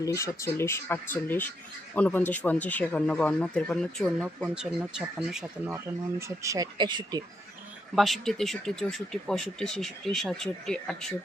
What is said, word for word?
চল্লিশ সাতচল্লিশ আটচল্লিশ উনপঞ্চাশ পঞ্চাশ একান্ন বাউন্ন তিপ্পান্ন চুয়ান্ন পঞ্চান্ন ছাপ্পান্ন সাতান্ন আটান্ন উনষাট ষাট একষট্টি বাষট্টি তেষট্টি চৌষট্টি পঁয়ষট্টি ছেষট্টি সাতষট্টি আটষট্টি